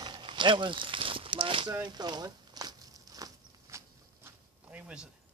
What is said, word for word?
That was my son, Colin. He was